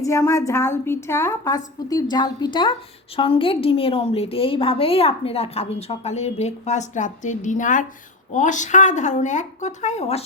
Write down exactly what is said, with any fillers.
যে আমার ঝাল পিঠা, পাঁচপুতির ঝাল পিঠা সঙ্গে ডিমের অমলেট, এইভাবেই আপনারা খাবেন সকালের ব্রেকফাস্ট, রাত্রের ডিনার। অসাধারণ, এক কথায় অসাধারণ।